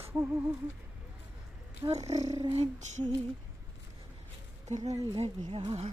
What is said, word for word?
arrangi, tra la la.